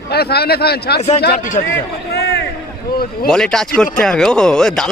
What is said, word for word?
বলে টাচ করতে হবে। ও দাদা